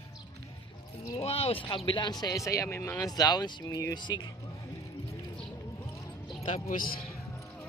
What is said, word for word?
Wow, sa kabila ang saya-saya, may mga sounds, music. Tapos